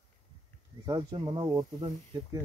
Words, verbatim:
Misal üçün mana ortadan ketken